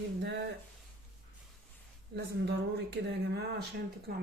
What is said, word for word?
ده لازم ضروري كده يا جماعة عشان تطلع